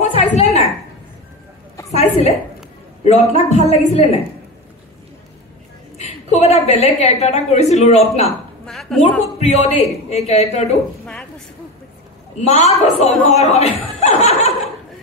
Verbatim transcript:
চাইছিলে নাই চাইছিলে ৰত্নাক ভাল লাগিছিলে নাই খুব এটা বেলেগ ক্যাৰেক্টাৰ এটা কৰিছিলো ৰত্না মোৰ খুব প্ৰিয় দেই এই ক্যাৰেক্টাৰটো মা কসম হয় হয়